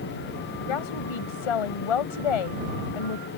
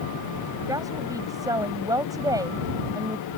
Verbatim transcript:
Grass will be selling well today, and will